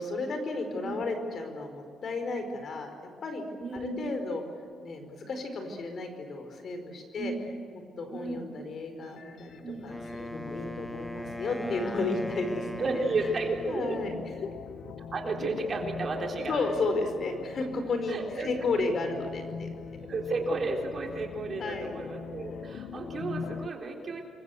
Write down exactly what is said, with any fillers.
それだけにとらわれちゃうのはもったいないから、やっぱりある程度ね、難しいかもしれないけど、セーブして、もっと本読んだり映画見たりとかするのもいいと思いますよっていうのを言いたいですかね。言ったいはい。あとじゅうじかん見た私が。そうそうですね。ここに成功例があるのでって言って。成功例、すごい成功例だと思います。あ、今日はすごい勉強